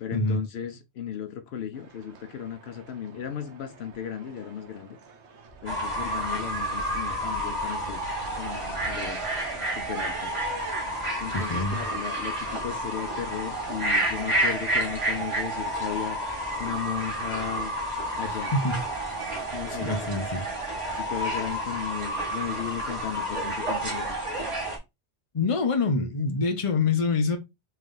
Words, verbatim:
Pero Ujú. entonces en el otro colegio resulta que era una casa también, era más bastante grande, ya era más grande, pero entonces el baño de las monjas tenía como un hueco en el techo, con unas escaleras súper altas. Ok. Entonces, claro, la, la típica historia de terror, y yo me acuerdo que era muy famoso decir que había una monja allá, eh, Sí, allá sí, abajo, sí. y todos eran con miedo. Bueno, sígueme contando, perdón que te interrumpí. No, bueno, de hecho, eso me hizo